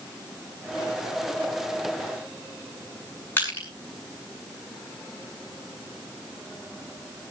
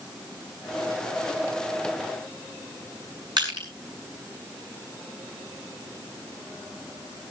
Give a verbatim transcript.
(no speech)